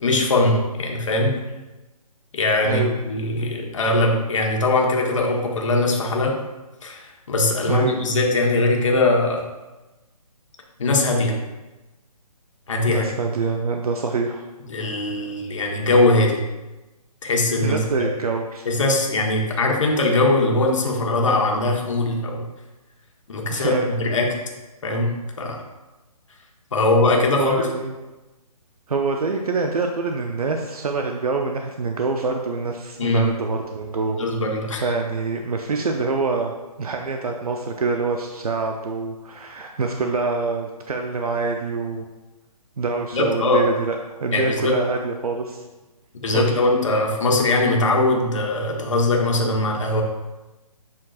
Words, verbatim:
مش فن يعني، فاهم؟ يعني اغلب يعني طبعا كده كده اوروبا كلها الناس في حالها، بس المانيا بالذات يعني غير كده، الناس هاديه، هاديه ناس هاديه. هادية ده صحيح. ال... يعني الجو هادي، تحس الناس الناس زي الجو. احساس يعني، عارف انت الجو اللي هو الناس مفرطه او عندها خمول او مكسله ترياكت، فاهم؟ ف... فهو بقى كده خالص. هو هو زي كده يعني تقدر تقول إن الناس شبه الجو من ناحية إن الجو برد والناس برد امم برضه من جوه. اصبر. يعني مفيش اللي هو الحنية بتاعت مصر كده اللي هو الشعب والناس كلها بتتكلم عادي ودوشة بالذات والليلة دي، اه، لأ يعني الدنيا كلها بالذات هادية خالص. بالذات قولي. لو انت في مصر يعني متعود آه، تهزر مثلا مع القهوة،